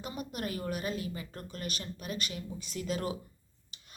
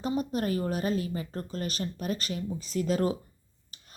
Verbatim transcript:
ಹತ್ತೊಂಬತ್ತು ನೂರ ಏಳರಲ್ಲಿ ಮೆಟ್ರಿಕ್ಯುಲೇಷನ್ ಪರೀಕ್ಷೆ ಮುಗಿಸಿದರು.